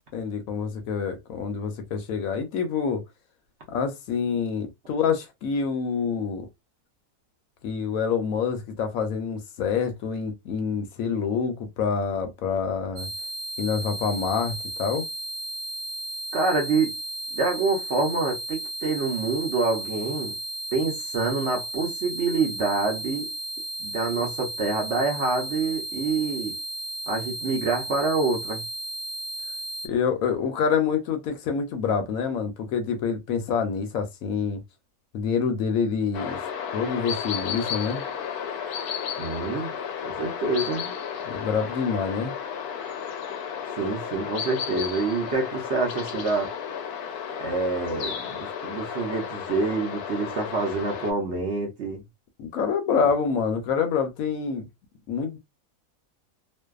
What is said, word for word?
Entendi como você quer, onde você quer chegar. E tipo, assim, tu acha que o que o Elon Musk está fazendo um certo em, em ser louco para para que nós vá para Marte e tal? Cara, de, de alguma forma tem que ter no mundo alguém pensando na possibilidade da nossa Terra dar errado e, e a gente migrar para outra. Eu, eu- o cara é muito, tem que ser muito brabo, né, mano? Porque, tipo, ele pensar nisso assim, o dinheiro dele, ele todo investir nisso, né? Sim, com certeza. É brabo demais, né? Sim, sim, com certeza. E o que é que você acha assim da, é, do, do foguete dele, do que ele está fazendo atualmente? O cara é brabo, mano. O cara é brabo. Tem muito.